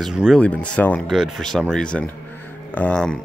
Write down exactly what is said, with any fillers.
It's really been selling good for some reason. Um,